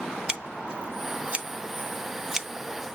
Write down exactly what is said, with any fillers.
(no speech)